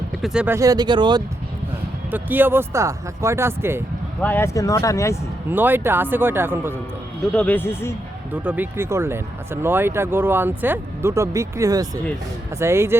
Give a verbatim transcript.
একটু চেপে আসেন এদিকে রোদ। তো কি অবস্থা, কয়টা আজকে? ভাই আজকে নটা নিয়ে আইছি। নয়টা আছে কয়টা এখন পর্যন্ত? দুটো বেচেছি, দুটো বিক্রি করলেন। আচ্ছা নয়টা গরু আনছে, দুটো বিক্রি হয়েছে। আচ্ছা এই যে